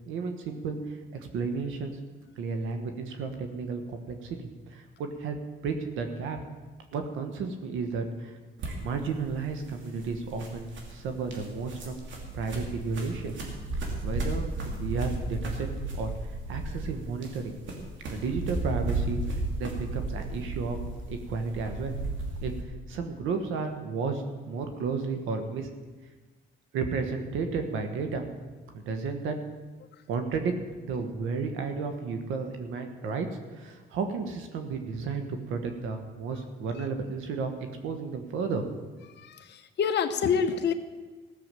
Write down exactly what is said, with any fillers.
Even simple explanations, clear language instead of technical complexity could help bridge that gap. What concerns me is that marginalized communities often suffer the most from privacy violations, whether via datasets or excessive monitoring. The digital privacy then becomes an issue of equality as well. If some groups are watched more closely or misrepresented by data, doesn't that contradict the very idea of equal human rights? How can system be designed to protect the most vulnerable instead of exposing them further? You're absolutely